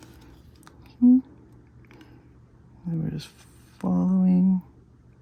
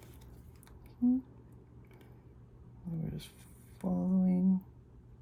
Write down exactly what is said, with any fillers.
And we're just following